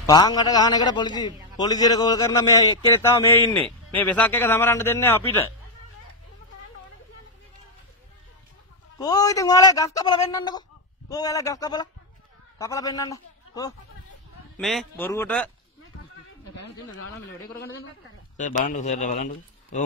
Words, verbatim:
පහන් අට ගහන එකට පොලිසිය පොලිසියට කෝල් කරන මේ එක්කෙනෙක් තමයි මේ ඉන්නේ. මේ වෙසක් එක සමරන්න දෙන්නේ අපිට. කෝ ඉතින් ඔයාලා ගස් කපලා පෙන්නන්නකෝ. කෝ ඔයාලා ගස් කපලා කපලා පෙන්නන්න. කෝ මේ බොරුවට ඒ බලන්න සර්ලා බලන්නකෝ.